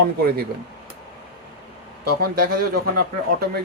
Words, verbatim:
On করে দিবেন। তখন দেখা যাবে যখন আপনার অটোমেটিক